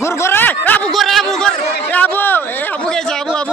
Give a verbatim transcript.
Gur gur eh, abu gur eh, abu gur, eh abu, eh abu guys, abu abu.